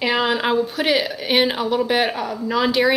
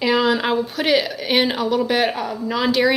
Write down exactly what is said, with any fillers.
and I will put it in a little bit of non-dairy